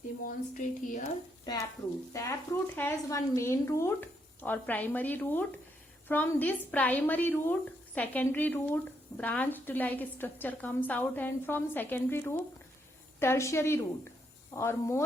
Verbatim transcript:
demonstrate here taproot. Taproot has one main root or primary root. From this primary root, secondary root, branched like structure comes out, and from secondary root, tertiary root or more